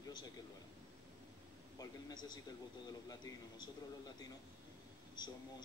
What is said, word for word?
Yo sé que Él lo hará. Porque Él necesita el voto de los latinos. Nosotros los latinos somos